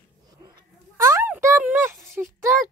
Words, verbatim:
I'm the Mister